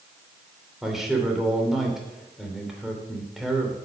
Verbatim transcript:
I shivered all night, and it hurt me terribly.